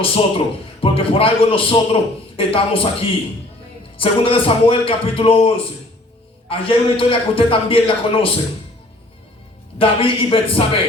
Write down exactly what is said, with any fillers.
nosotros, porque por algo nosotros estamos aquí. Segunda de Samuel capítulo once. Allí hay una historia que usted también la conoce. David y Betsabé.